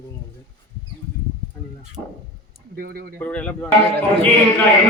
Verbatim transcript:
அனிலா இப்படி இப்படி இப்படி எல்லாம்